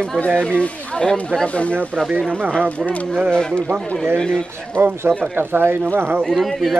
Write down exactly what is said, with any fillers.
पूजयामि ओम जगतन्य प्रभे नमः गुरुं गुल्फं पूजयामि ओम स्वप्रकाशाय नमः उरुं पूजयामि।